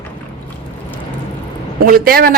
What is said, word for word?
உங்களுக்கு தேவையான